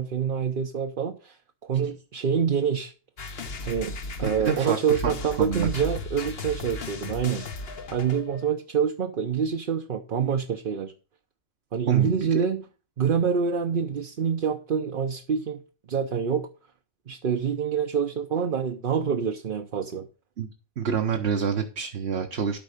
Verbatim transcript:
Fen'in A Y T'si var falan. Konu şeyin geniş. Hani, e, ona farklı çalışmaktan farklı bakınca öbürsüne çalışıyordum. Aynen. Hani matematik çalışmakla İngilizce çalışmak bambaşka şeyler. Hani Oğlum bir de İngilizce'de gramer öğrendin, listening yaptın, hani speaking zaten yok. İşte reading'ine çalıştın falan da hani ne yapabilirsin en fazla? gramer rezalet bir şey ya. Çalış